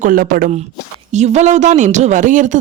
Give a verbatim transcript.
கொள்ளப்படும். இவ்வளவுதான் என்று வரையறுத்து